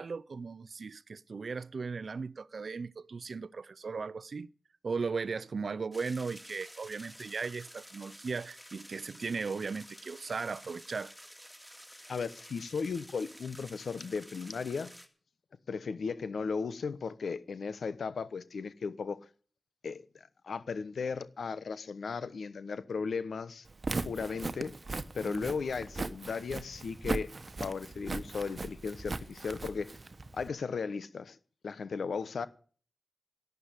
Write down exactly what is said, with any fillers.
como si es que estuvieras tú en el ámbito académico, tú siendo profesor o algo así? ¿O lo verías como algo bueno y que obviamente ya hay esta tecnología y que se tiene obviamente que usar, aprovechar? A ver, si soy un, un profesor de primaria, preferiría que no lo usen porque en esa etapa pues tienes que un poco eh, aprender a razonar y entender problemas puramente, pero luego ya en secundaria sí que favorecería el uso de la inteligencia artificial porque hay que ser realistas, la gente lo va a usar